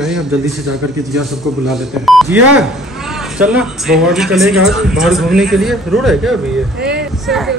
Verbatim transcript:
अब जल्दी से जाकर के जिया सबको बुला लेते हैं। जिया चलना, बउआ भी चलेगा बाहर घूमने के लिए। रो रहा है क्या अभी ये?